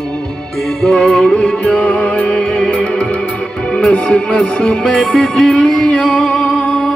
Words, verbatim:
दौड़ जाए नस नस में बिजलियां